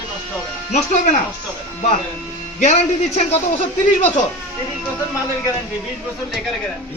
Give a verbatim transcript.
নষ্ট হবে না? বাহ, গ্যারান্টি দিচ্ছেন কত বছর? তিরিশ বছর। তিরিশ বছর মালের গ্যারান্টি, বিশ বছর লেখার গ্যারান্টি।